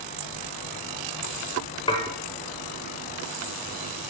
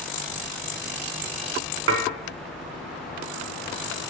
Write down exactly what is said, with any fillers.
(no speech)